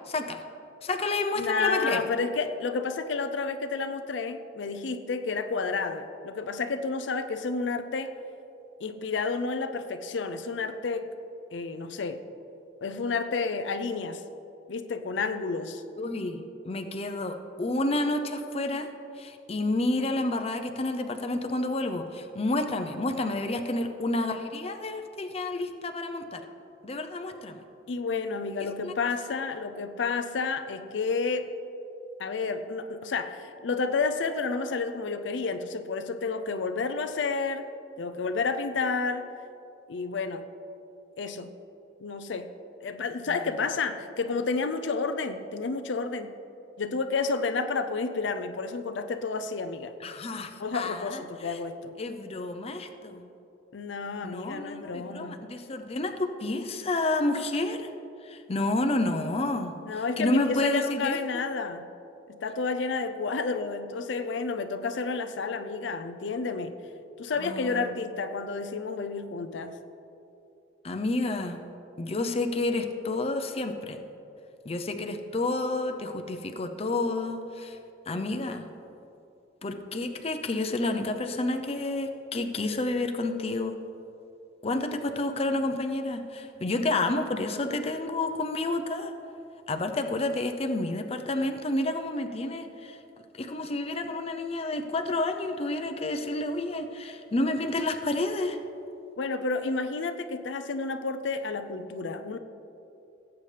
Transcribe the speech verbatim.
Sácala. Sácala y muéstrame la creer. Pero es que lo que pasa es que la otra vez que te la mostré, me dijiste que era cuadrado. Lo que pasa es que tú no sabes que ese es un arte inspirado no en la perfección, es un arte, eh, no sé, es un arte a líneas, ¿viste? Con ángulos. Uy, me quedo una noche afuera y mira la embarrada que está en el departamento cuando vuelvo. Muéstrame, muéstrame, deberías tener una galería de arte ya lista para montar. De verdad, muéstrame. Y bueno, amiga, lo que pasa, lo que pasa es que, a ver, no, o sea, lo traté de hacer, pero no me salió como yo quería, entonces por eso tengo que volverlo a hacer, tengo que volver a pintar, y bueno, eso, no sé. ¿Sabes qué pasa? Que como tenía mucho orden, tenía mucho orden, yo tuve que desordenar para poder inspirarme, y por eso encontraste todo así, amiga. No es a propósito que hago esto. ¿Es broma esto? No, amiga, no, no, es, broma. es broma. Desordena tu pieza, mujer. No, no, no. No, es que, que no mi me pieza puede ya decir no cabe que... nada. Está toda llena de cuadros. Entonces, bueno, me toca hacerlo en la sala, amiga. Entiéndeme. Tú sabías no. que yo era artista cuando decidimos vivir juntas. Amiga, yo sé que eres todo siempre. Yo sé que eres todo, te justifico todo. Amiga, ¿por qué crees que yo soy la única persona que, que quiso vivir contigo? ¿Cuánto te costó buscar una compañera? Yo te amo, por eso te tengo conmigo acá. Aparte, acuérdate, este es mi departamento, mira cómo me tiene. Es como si viviera con una niña de cuatro años y tuviera que decirle, oye, no me pintes las paredes. Bueno, pero imagínate que estás haciendo un aporte a la cultura.